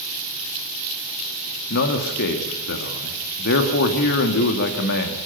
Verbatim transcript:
None escape, said I. Therefore hear and do as I command.